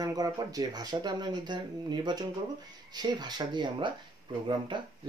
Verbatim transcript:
করার পর যে ভাষাটা আমরা নির্বাচন করব সেই ভাষা দিয়ে আমরা প্রোগ্রামটা